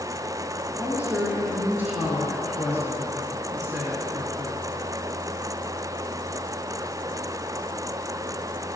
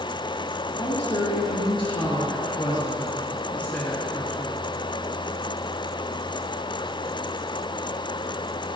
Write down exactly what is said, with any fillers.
How is there anything intolerant about it? Let's say that question.